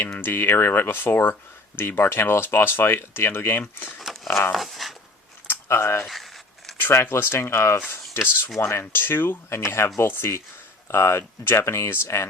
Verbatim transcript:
in the area right before the Bartambulos boss fight at the end of the game. Um, uh, track listing of discs one and two, and you have both the uh, Japanese and